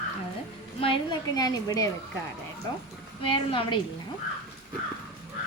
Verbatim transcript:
അത് മരുന്നൊക്കെ ഞാൻ ഇവിടെ വെക്കാറ് കേട്ടോ, വേറൊന്നും അവിടെ ഇല്ല.